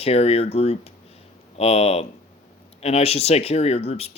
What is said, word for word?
carrier group. Um, and I should say carrier groups